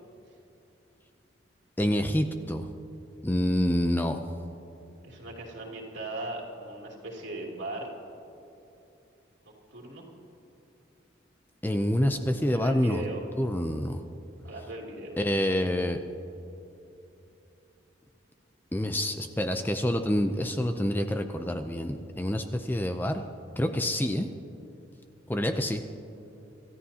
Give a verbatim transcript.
En Egipto, no. Es una canción ambientada como una especie de bar nocturno. En una especie de bar Video. nocturno. Hablando del video. Eh, me, espera, es que eso lo, ten, eso lo tendría que recordar bien. En una especie de bar, creo que sí, ¿eh? Juraría que sí.